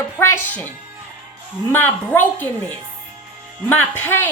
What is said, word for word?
depression, my brokenness, my pain.